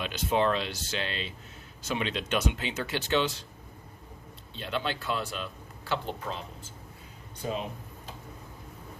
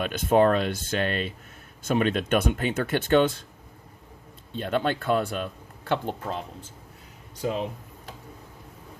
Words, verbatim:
But as far as, say, somebody that doesn't paint their kits goes, yeah, that might cause a couple of problems. So